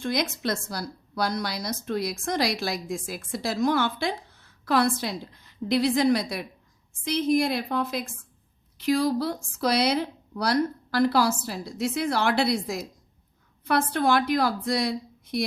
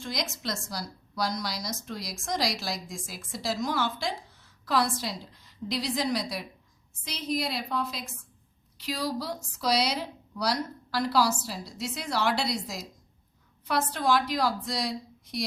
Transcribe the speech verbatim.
two x plus one. one minus two x, write like this, x term after constant. Division method. See here f of x, cube, square, one and constant. This is order is there. First what you observe?